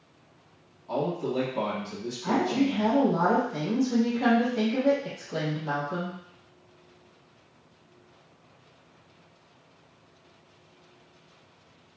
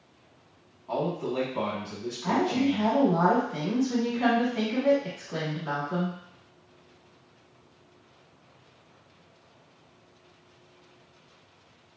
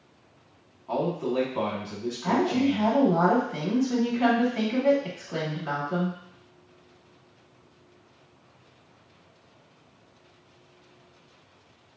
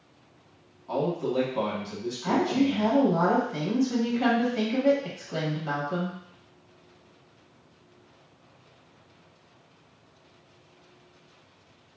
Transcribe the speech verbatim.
All of the lake bottoms of this great Haven't we chain. had a lot of things when you come to think of it? Exclaimed Malcolm.